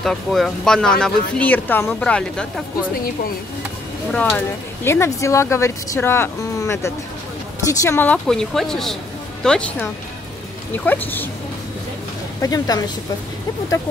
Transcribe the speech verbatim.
такое. Банановый флир там мы брали, да, такой? Вкусный, не помню. Брали. Лена взяла, говорит, вчера м, этот птичье молоко. Не хочешь? Точно? Не хочешь? Пойдем там еще. Я вот такой.